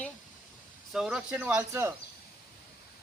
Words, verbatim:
संरक्षण वालचं